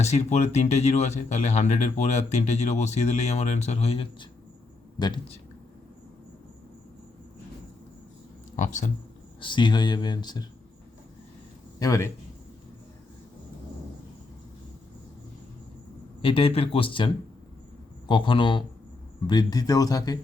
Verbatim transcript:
আশির পরে তিনটে জিরো আছে, তাহলে হান্ড্রেডের পরে আর তিনটে জিরো বসিয়ে দিলেই আমার অ্যান্সার হয়ে যাচ্ছে। দ্যাট ইজ অপশান সি হয়ে যাবে অ্যান্সার। এবারে এই টাইপের কোশ্চেন কখনো বৃদ্ধিতেও থাকে,